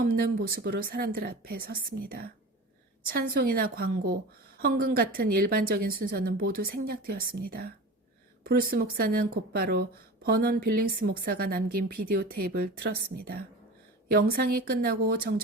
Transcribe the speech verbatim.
없는 모습으로 사람들 앞에 섰습니다. 찬송이나 광고, 헌금 같은 일반적인 순서는 모두 생략되었습니다. 브루스 목사는 곧바로 버넌 빌링스 목사가 남긴 비디오 테이프를 틀었습니다. 영상이 끝나고 정적